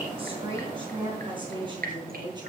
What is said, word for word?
Strange Norca Station with H